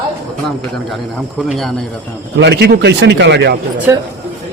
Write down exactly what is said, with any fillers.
उतना हमको जानकारी नहीं, हम खुद यहाँ नहीं रहते हैं। लड़की को कैसे निकाला गया आपके?